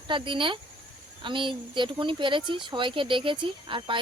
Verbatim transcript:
একটা দিনে আমি যেটুকুনি পেরেছি সবাইকে ডেকেছি আর